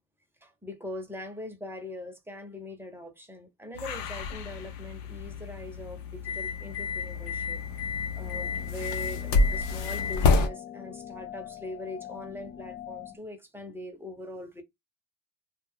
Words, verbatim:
because language barriers can limit adoption. Another exciting development is the rise of digital entrepreneurship, uh, where the small business and startups leverage online platforms to expand their overall reach.